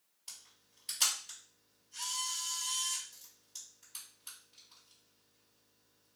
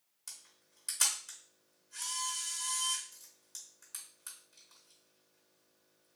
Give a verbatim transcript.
(no speech)